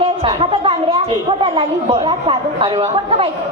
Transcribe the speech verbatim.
हातात बांगड्या, हातात लागली, साधू. अरे वा. बाई